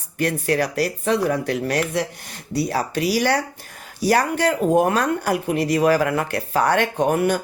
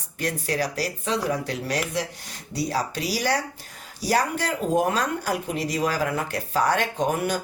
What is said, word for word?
spensieratezza durante il mese di aprile. Younger Woman, alcuni di voi avranno a che fare con